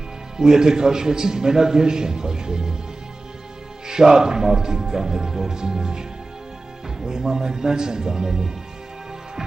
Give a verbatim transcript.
ու եթե քաշվեցիք, մենակ ես չեմ քաշվելու։ Շատ մարդիկ կան այդ գործի մեջ, ու հիմա մենք նայց ենք անելու։